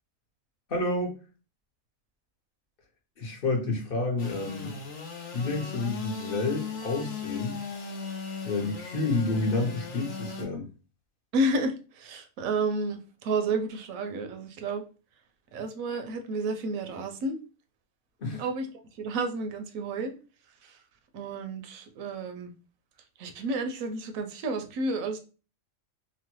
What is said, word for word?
Hallo, ich wollte dich fragen, ähm, wie denkst du, wie die Welt aussehen, wenn Kühe die dominante Spezies wären? Ähm, boah, sehr gute Frage. Also ich glaube, erstmal hätten wir sehr viel mehr Rasen, glaube ich, ganz viel Rasen und ganz viel Heu. Und ähm, ja, ich bin mir ehrlich gesagt nicht so ganz sicher, was Kühe alles.